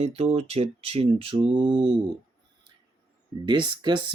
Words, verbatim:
తో చర్చించు. డిస్కస్